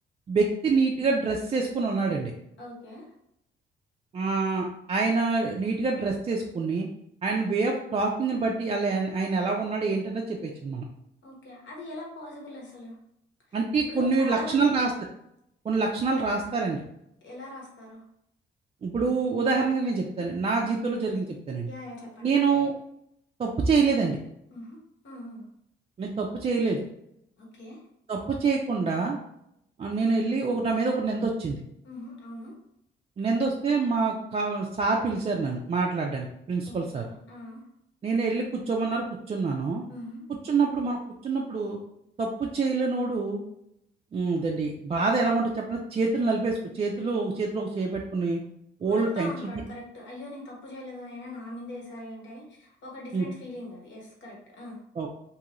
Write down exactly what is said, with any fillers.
వ్యక్తి నీట్‌గా డ్రెస్ చేసుకొని ఉన్నాడండి. ఓకే. ఆహ్, ఆయన నీట్‌గా డ్రెస్ చేసుకొని, ఆయన వే ఆఫ్ టాకింగ్‌ని బట్టి ఆళ్ళ ఆయన ఎలా ఉన్నాడు ఏంటన్నది చెప్పేయొచ్చండి మనం. ఓకే. అది ఎలా పాసిబుల్ అసలు? అంటే ఇప్పుడు కొన్ని చాలా లక్షణాలు మంది రాస్తారు. కొన్ని లక్షణాలు రాస్తారండి. ఎలా రాస్తారు? ఇప్పుడు ఉదాహరణకి నేను చెప్తాను. నా జీవితంలో జరిగింది చెప్తానండి. యాహ్! యాహ్! చెప్పండి. నేను తప్పు చేయలేదండి. హుహు. హ్మ్. హ్మ్. నేను తప్పు చేయలేదు. ఓకే. తప్పు చేయకుండా ఆహ్, నేనెళ్ళి ఒక నా మీద ఒక నిందొచ్చింది. హుహు. అవును. నిందొస్తే మా కా సార్ పిలిసారు నన్ను మాట్లాడడానికి ప్రిన్సిపల్ ఓకే. సార్. ఆ! నేనెళ్ళి కూర్చోమన్నారు కూర్చున్నాను. హుహు. కూర్చున్నప్పుడు మనం కూర్చున్నప్పుడు తప్పు చేయలేనోడు హ్మ్. అదండి బాధ ఎలా ఉంటదో చెప్పనా? చేతులు నలిపేసుకో చేతులు ఒక చేతిలో ఒక చేయి పెట్టుకొని వోళ్ళు వణుకుతా టెన్షన్ ఉంటాడు. P correct. అయ్యో! నేను తప్పు చేయలేదు. అయినా నా మీదే ఏసారు ఏంటి అని ఒక హ్మ్. డిఫరెంట్ ఫీలింగ్ అది. యెస్. కరెక్ట్. ఆ! ఓహ్!